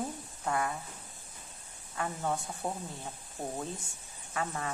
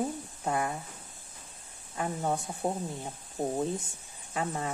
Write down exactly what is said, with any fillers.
montar a nossa forminha, pois a massa